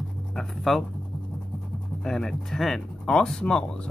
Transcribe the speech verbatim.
a four, and a ten. All smalls.